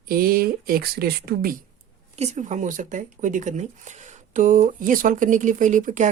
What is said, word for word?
A x raise to be, किसी भी form हो सकता है, कोई दिक्कत नहीं। तो ये सॉल्व करने के लिए पहले क्या